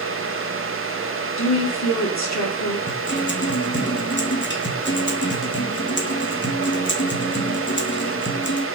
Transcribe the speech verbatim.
Do you feel it's dreadful?